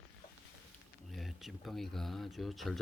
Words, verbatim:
예, 찐빵이가 아주 잘